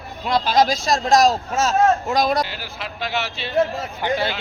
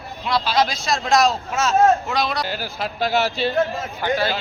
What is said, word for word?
খোঁড়া পাকা বেশ আর বেড়া খোঁড়া ওরা ওরা এটা ষাট টাকা আছে ষাট টাকা